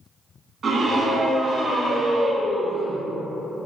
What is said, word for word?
(no speech)